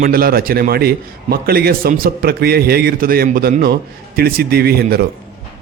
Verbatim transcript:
ಮಂಡಲ ರಚನೆ ಮಾಡಿ ಮಕ್ಕಳಿಗೆ ಸಂಸತ್ ಪ್ರಕ್ರಿಯೆ ಹೇಗಿರುತ್ತದೆ ಎಂಬುದನ್ನು ತಿಳಿಸಿದ್ದೀವಿ ಎಂದರು.